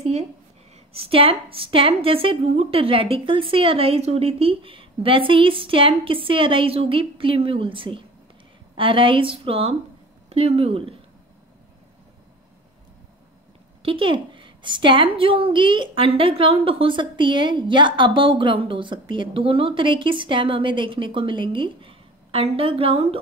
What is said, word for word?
Stem stem जैसे root radical से arise हो रही थी, वैसे ही स्टेम किससे अराइज होगी? प्लूम्यूल से। अराइज फ्रॉम प्लूम्यूल, ठीक है। स्टेम जो होंगी अंडरग्राउंड हो सकती है या अबव ग्राउंड हो सकती है, दोनों तरह की स्टेम हमें देखने को मिलेंगी, अंडरग्राउंड